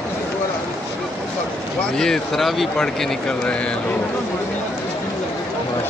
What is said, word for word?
ये तरावी पढ़ के निकल रहे हैं लोग।